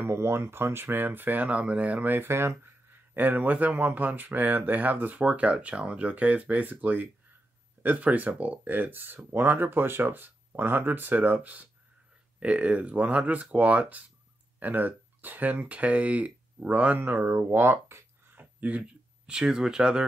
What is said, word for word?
I'm a One Punch Man fan. I'm an anime fan. And within One Punch Man, they have this workout challenge, okay? It's basically, it's pretty simple. It's one hundred push-ups, one hundred sit-ups, it is one hundred squats, and a ten K run or walk. You could choose which other.